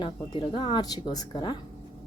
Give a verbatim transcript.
ಹಾಕೋತಿರೋದು ಆರ್ಚಿಗೋಸ್ಕರ.